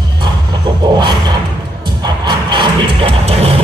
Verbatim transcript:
(no speech)